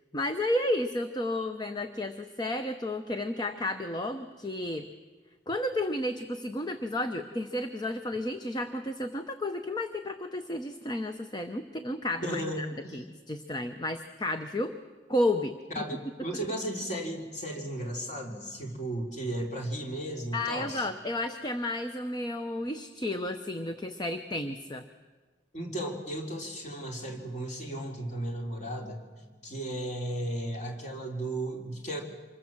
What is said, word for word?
Mas aí é isso, eu tô vendo aqui essa série, eu tô querendo que acabe logo, porque quando eu terminei, tipo, o segundo episódio, terceiro episódio, eu falei, gente, já aconteceu tanta coisa, o que mais tem pra acontecer de estranho nessa série? Não, tem, não cabe mais nada aqui de estranho, mas cabe, viu? Coube. Gabi, você gosta de série, séries engraçadas? Tipo, que é pra rir mesmo e Ah, tal? eu gosto. Eu acho que é mais o meu estilo, assim, do que série tensa. Então, eu tô assistindo uma série que eu comecei ontem com a minha namorada, que é aquela do, que é